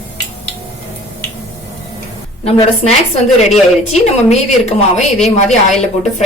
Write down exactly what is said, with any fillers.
நம்மளோட ஸ்நாக்ஸ் வந்து ரெடி ஆயிடுச்சு. நம்ம மீதி இருக்க மாவை இதே மாதிரி ஆயில்ல போட்டு